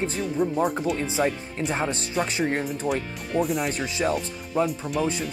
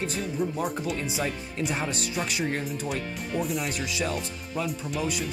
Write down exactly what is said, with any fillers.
gives you remarkable insight into how to structure your inventory, organize your shelves, run promotions,